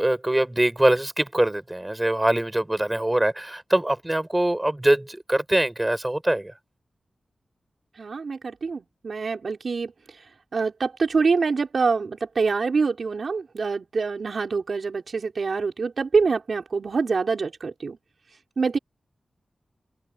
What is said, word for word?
अ, कभी आप देखभाल ऐसे स्किप कर देते हैं? ऐसे हाल ही में जो आप बता रहे हैं हो रहा है, तब अपने आप को आप जज करते हैं क्या? ऐसा होता है क्या? हाँ, मैं करती हूँ। मैं बल्कि अ, तब तो छोड़िए, मैं जब अ, मतलब तैयार भी होती हूँ ना, अ, द नहा धोकर जब अच्छे से तैयार होती हूँ, तब भी मैं अपने आप को बहुत ज़्यादा जज करती हूँ। मैं